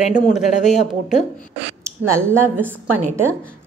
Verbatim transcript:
ரெண்டு மூணு தடவையாக போட்டு நல்லா விஸ்க் பண்ணிவிட்டு